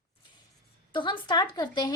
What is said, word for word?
तो हम स्टार्ट करते हैं